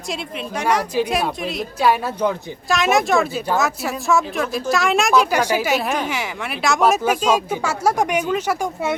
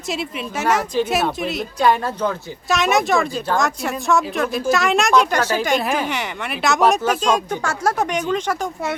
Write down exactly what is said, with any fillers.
cherry print তাই না century China georgette China georgette আচ্ছা সব জর্জেট চায়না যেটা সেটা একটু হ্যাঁ মানে ডাবলের থেকে একটু পাতলা তবে এগুলোর সাথেও ফল